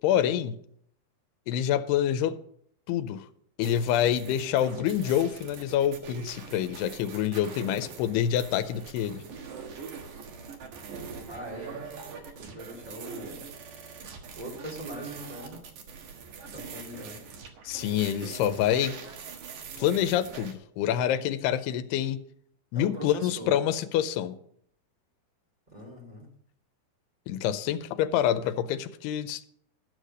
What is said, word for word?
Porém, ele já planejou tudo. Ele vai deixar o Green Joe finalizar o Quincy pra ele, já que o Green Joe tem mais poder de ataque do que ele. Ah, é? Outro personagem, então. Sim, ele só vai planejar tudo. O Urahara é aquele cara que ele tem mil planos pra uma situação. Uhum. Ele tá sempre preparado pra qualquer tipo de